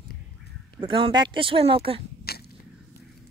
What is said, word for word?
We're going back this way, Mocha.